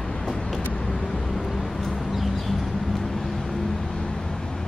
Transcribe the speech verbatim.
(no speech)